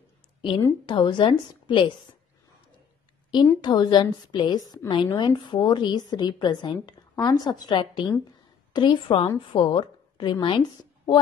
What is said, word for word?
in thousands place. In thousands place, minuend four is represent. On subtracting three from four remains one.